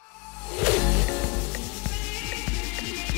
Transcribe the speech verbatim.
(no speech)